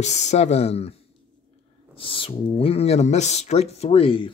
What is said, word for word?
Seven. Swing and a miss, strike three.